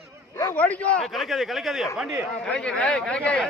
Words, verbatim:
ஓடிக்கோ. கலைக்காதே கலைக்காதே Pandi. கலைக்காதே கலைக்காதே.